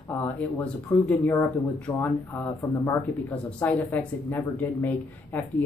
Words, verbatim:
Uh, it was approved in Europe and withdrawn uh, from the market because of side effects. It never did make F D A